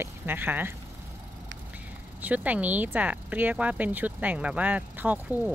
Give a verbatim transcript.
นะคะชุดแต่งนี้จะเรียกว่าเป็นชุดแต่งแบบว่าท่อคู่